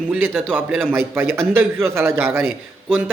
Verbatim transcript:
मूल्यतत्व आपल्याला माहीत पाहिजे. अंधविश्वासाला जागा नाही. कोणता